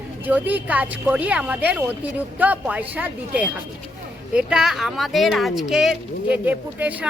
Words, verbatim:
যদি কাজ করি আমাদের অতিরিক্ত পয়সা দিতে হবে। এটা আমাদের আজকে যে ডেপুটেশন